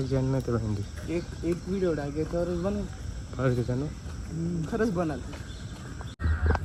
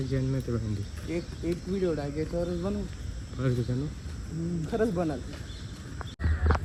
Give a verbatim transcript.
में तो रहेंगे एक एक वीडियो डाल के तो बन भर के चलो सरस बना